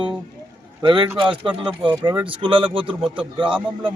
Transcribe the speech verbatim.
Private hospital private స్కూళ్ళకు పోతున్నారు. మొత్తం గ్రామంలో